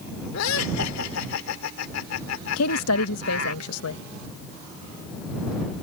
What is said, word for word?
Katie studied his face anxiously.